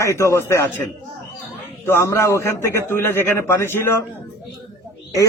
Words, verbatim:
এই অবস্থায় আছেন। তো আমরা ওখান থেকে তুইলা যেখানে পানি ছিল এই